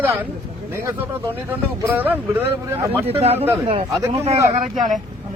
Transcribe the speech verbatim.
நீங்க சொல்ற தொண்ணூத்தி ரெண்டு பிறகுதான் விடுதலை புலிகள் மட்டும் அதுக்கு